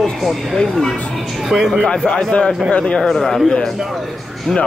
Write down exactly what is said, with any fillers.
It's called Quaaludes. Quaaludes? Okay, I, I, I, I think I heard about it, yeah. No.